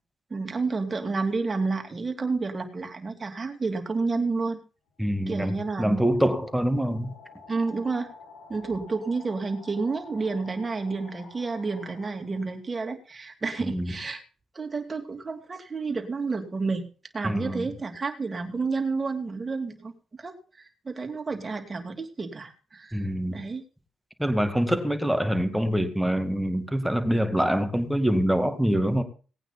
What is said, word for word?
Ừm, ông tưởng tượng làm đi làm lại những cái công việc lặp lại nó chả khác gì là công nhân luôn, Ừ, kiểu làm như là làm thủ tục thôi đúng không? ừm, đúng rồi, thủ tục như kiểu hành chính ấy, điền cái này, điền cái kia, điền cái này, điền cái kia đấy. Ừ. Đấy, tôi thấy tôi cũng không phát huy được năng lực của mình. Ờ, Làm như thế chả khác gì làm công nhân luôn, mà lương thì nó cũng thấp. Tôi thấy nó phải chả chả có ích gì cả. ừ. Đấy. Tức là bạn không thích mấy cái loại hình công việc mà cứ phải lặp đi lặp lại mà không có dùng đầu óc nhiều đúng không?